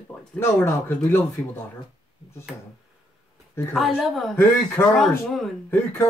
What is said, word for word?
Point. No, we're not, because we love a female daughter. Just saying. Who cares? I love a Who cares? Strong woman. Who cares?